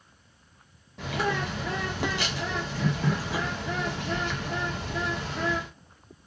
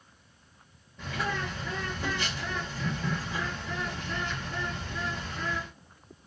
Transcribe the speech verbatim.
(no speech)